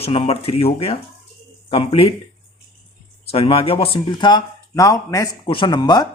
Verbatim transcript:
Question number three हो गया complete, समझ में आ गया, बहुत सिंपल था। Now next question number